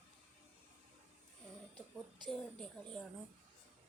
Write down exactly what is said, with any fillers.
ഇത് കൊച്ചു വണ്ടികളിയാണ്.